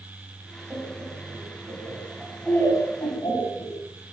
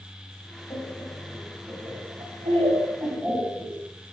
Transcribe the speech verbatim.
(no speech)